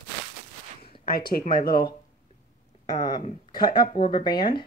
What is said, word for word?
I take my little um, cut up rubber band